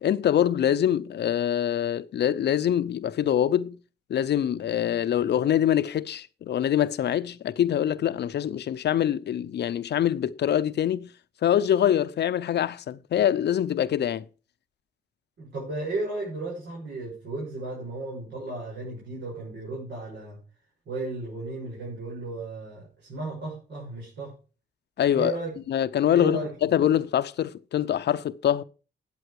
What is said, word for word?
انت برضو لازم آه لا- لازم يبقى في ضوابط. لازم آه لو الاغنيه دي ما نجحتش، الاغنيه دي ما اتسمعتش، اكيد هيقول لك لا انا مش عايز- مش مش هعمل ال- يعني مش هعمل بالطريقه دي تاني، فعاوز يغير فيعمل حاجه احسن، فهي لازم تبقى كده يعني. طب ايه رأيك دلوقتي يا صاحبي في ويجز بعد ما هو مطلع اغاني جديدة وكان بيرد على وائل الغنيم اللي كان بيقول له آه، اسمها طه طه مش طه؟ ايه ايوه. رأيك آه، كان وائل ايه غنيم رأيك ساعتها بيقول له انت ما بتعرفش ترف- تنطق حرف الطه.